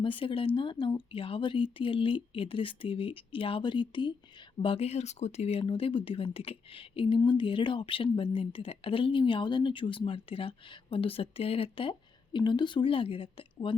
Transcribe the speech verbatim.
ಸಮಸ್ಯೆಗಳನ್ನು ನಾವು ಯಾವ ರೀತಿಯಲ್ಲಿ ಎದುರಿಸ್ತೀವಿ, ಯಾವ ರೀತಿ ಬಗೆಹರಿಸ್ಕೋತೀವಿ ಅನ್ನೋದೇ ಬುದ್ಧಿವಂತಿಕೆ. ಈಗ ನಿಮ್ಮ ಮುಂದೆ ಎರಡು ಆಪ್ಷನ್ ಬಂದು ನಿಂತಿದೆ, ಅದರಲ್ಲಿ ನೀವು ಯಾವುದನ್ನು ಚೂಸ್ ಮಾಡ್ತೀರಾ? ಒಂದು ಸತ್ಯ ಇರುತ್ತೆ, ಇನ್ನೊಂದು ಸುಳ್ಳಾಗಿರುತ್ತೆ. ಒಂದು